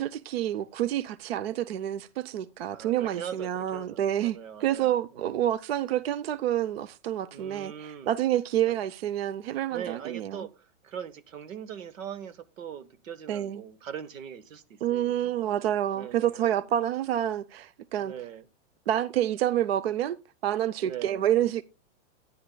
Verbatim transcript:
솔직히 뭐 굳이 같이 안 해도 되는 스포츠니까 두 아 명만 그렇긴 하죠, 그렇긴 있으면. 하죠. 네. 맞아요, 맞아요. 그래서 어 뭐 막상 그렇게 한 적은 없었던 것 같은데 음. 나중에 기회가 있으면 해 볼 만도 네. 아 이게 하겠네요. 또 그런 이제 경쟁적인 상황에서 또 느껴지는 네. 뭐 다른 재미가 있을 수도 있으니까. 음 맞아요. 그래서 저희 네네네. 아빠는 항상 약간 네. "나한테 이 점을 먹으면 만 원 줄게." 네. 뭐 이런 식